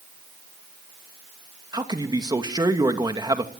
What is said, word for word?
How can you be so sure you are going to have a